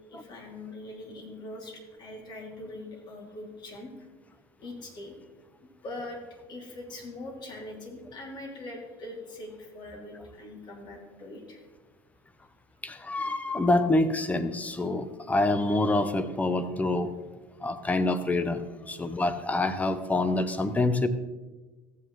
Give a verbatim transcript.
If I am really engrossed, I'll try to read a good chunk each day. But if it's more challenging, I might let it sit for a bit and come back to it. That makes sense. So I am more of a power through uh, kind of reader. So, but I have found that sometimes a